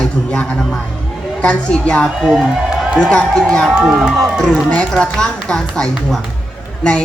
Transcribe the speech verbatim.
ถุงยางอนามัยการฉีดยาคุมหรือการกินยาคุมหรือแม้กระทั่งการใส่ห่วงใน